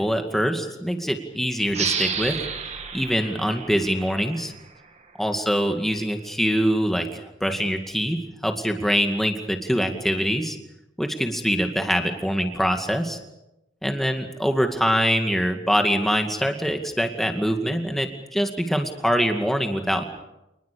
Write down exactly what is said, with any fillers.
At first makes it easier to stick with, even on busy mornings. Also, using a cue like brushing your teeth helps your brain link the two activities, which can speed up the habit forming process. And then over time, your body and mind start to expect that movement, and it just becomes part of your morning without